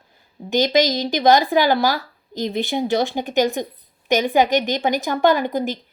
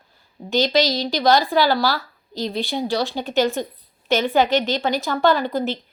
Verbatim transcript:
దీపే ఈ ఇంటి వారసురాలమ్మా. ఈ విషయం జోష్నకి తెలుసు. తెలిసాకే దీపని చంపాలనుకుంది.